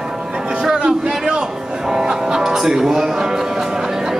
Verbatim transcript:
Take your shirt off, Daniel. Say what?